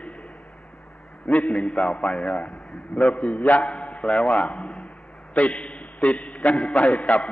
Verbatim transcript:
นิดหนึ่งต่อไปว่าโลกิยะแปลว่าติดติดกันไปกับ